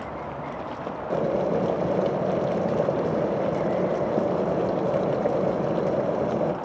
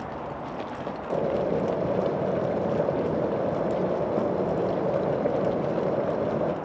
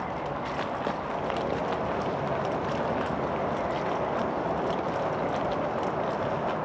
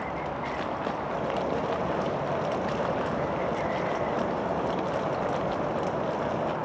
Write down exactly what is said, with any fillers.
(no speech)